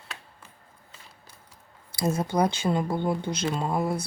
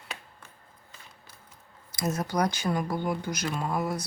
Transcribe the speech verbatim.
Заплачено було дуже мало.